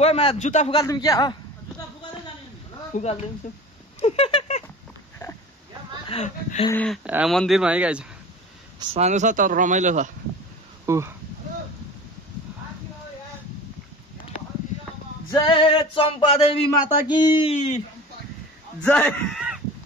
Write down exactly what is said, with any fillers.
ओए मैं जूता फुका दूं क्या? जूता फुका दे जानी फुका दे मन्दिरमा है गाइस सानो छ तर रमाइलो छ उ जय चम्पा देवी माता की जय।